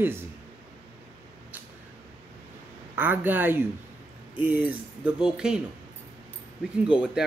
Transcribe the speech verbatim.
Agayu is the volcano. We can go with that.